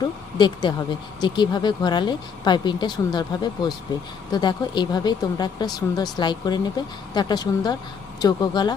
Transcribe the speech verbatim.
একটু দেখতে হবে যে কিভাবে ঘোরালে পাইপিংটা সুন্দরভাবে বসবে। তো দেখো এইভাবেই তোমরা একটা সুন্দর সেলাই করে নেবে। তো একটা সুন্দর চৌকো গলা